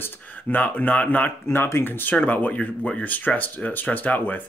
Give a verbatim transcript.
not not not not being concerned about what you're what you're stressed uh, stressed out with.